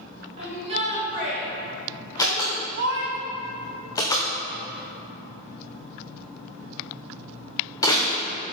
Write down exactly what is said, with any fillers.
(no speech)